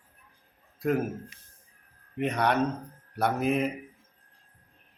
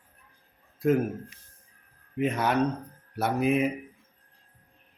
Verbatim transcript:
ซึ่งวิหารหลังนี้